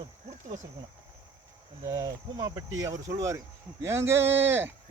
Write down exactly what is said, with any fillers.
கொடுத்து வச்சிருக்கணும். இந்த கூமாப்பட்டி அவர் சொல்லுவார், ஏங்க